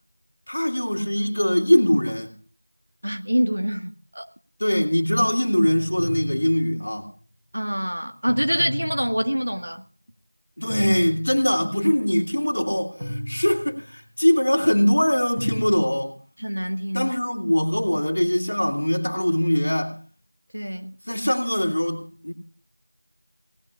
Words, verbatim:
他又是一个印度人。啊，印度人。对，你知道印度人说的那个英语啊？啊啊，对对对，听不懂，我听不懂的。对，真的不是你听不懂，是基本上很多人都听不懂。很难听。当时我和我的这些香港同学、大陆同学，对，在上课的时候